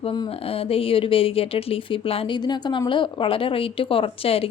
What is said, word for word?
അപ്പം ഇത് ഈ ഒരു വെരിഗേറ്റഡ് ലീഫി പ്ലാന്റ് ഇതിനൊക്കെ നമ്മൾ വളരെ റേറ്റ് കുറച്ചായിരിക്കും